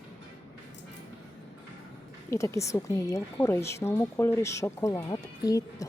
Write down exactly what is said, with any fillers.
І такі сукні є в коричневому кольорі, шоколад і